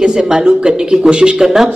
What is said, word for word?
कैसे मालूम करने की कोशिश करना।